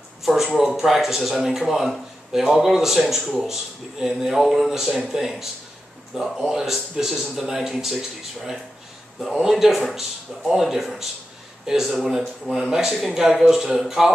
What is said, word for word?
first world practices. I mean, come on, they all go to the same schools and they all learn the same things. The only, this isn't the nineteen sixties, right? The only difference, the only difference is that when a, when a Mexican guy goes to college,